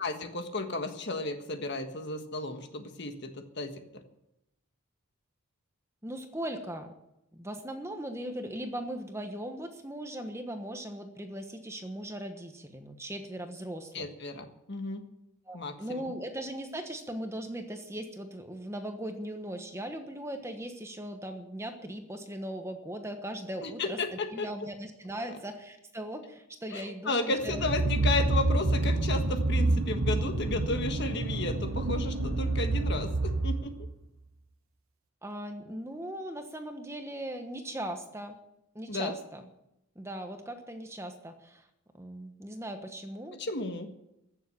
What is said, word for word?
тазику сколько вас человек собирается за столом, чтобы съесть этот тазик-то? Ну сколько? В основном, вот я говорю, либо мы вдвоем вот с мужем, либо можем вот пригласить еще мужа родителей, ну, четверо взрослых. Четверо. Мгм. Максимум. Ну, это же не значит, что мы должны это съесть вот в новогоднюю ночь. Я люблю это есть еще там дня три после Нового года. Каждое утро стабильно у меня начинается с того, что я иду Так, уже. отсюда возникает вопрос, а как часто, в принципе, в году ты готовишь оливье? То похоже, что только один раз. А, ну, на самом деле, не часто, не Да? часто. Да, вот как-то не часто. М, Не знаю почему. Почему?